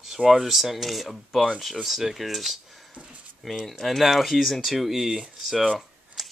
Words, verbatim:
Swadger sent me a bunch of stickers. I mean, and now he's in two E, so